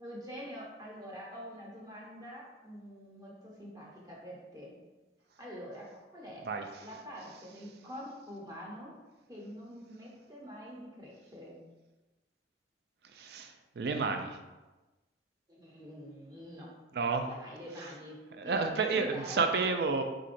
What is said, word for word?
Eugenio, allora ho una domanda mm, molto simpatica per te. Allora, qual è Vai. la parte del corpo umano che non smette mai di crescere? Le mani. Mm, no, non No? ce l'hai le mani. Ti do Eh, per- Io un'occhiata. sapevo.